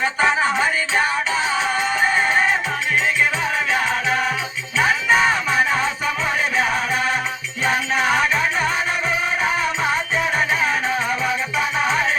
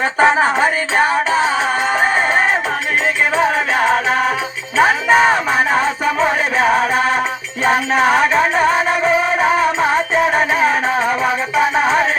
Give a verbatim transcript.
ರತನ ಹರಿ ಬ್ಯಾಡ ಮನೆಗೆ ಬರಬ್ಯಾಡ ನನ್ನ ಮನಸ ಮುರಿಬ್ಯಾಡ ಎನ್ನ ಗಂಡನ ಗೋಡ ಮಾತಾಡನೇನ ಒಗತನ ಹರಿ